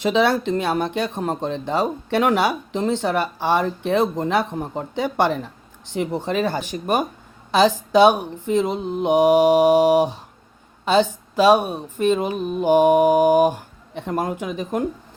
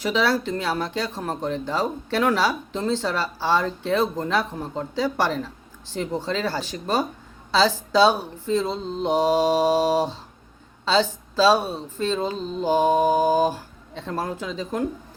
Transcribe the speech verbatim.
সুতরাং তুমি আমাকে ক্ষমা করে দাও, কেননা তুমি ছাড়া আর কেউ গুনাহ ক্ষমা করতে পারে না। সহিহ বুখারীর হাদিস শিখব, আস্তাগফিরুল্লাহ আস্তাগফিরুল্লাহ। এখন বাংলা উচ্চারণ দেখুন,